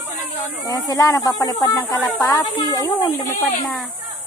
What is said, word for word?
Ayan sila, nagpapalipad ng kalapati. Ayun, lumipad na.